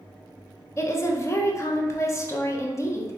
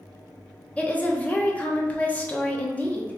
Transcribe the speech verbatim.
It is a very commonplace story indeed.